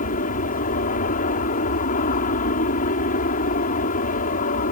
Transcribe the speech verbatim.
(no speech)